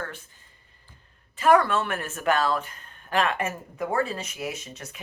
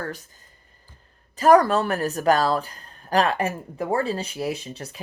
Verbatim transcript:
Tower Moment is about, uh, and the word initiation just came